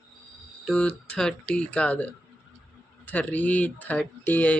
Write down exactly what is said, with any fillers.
two thirty కాదు three thirty